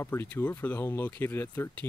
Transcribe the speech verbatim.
Property tour for the home located at thirteen